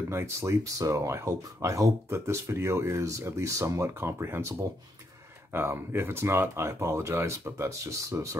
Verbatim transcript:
good night's sleep, so I hope I hope that this video is at least somewhat comprehensible. Um, if it's not, I apologize, but that's just uh, sort of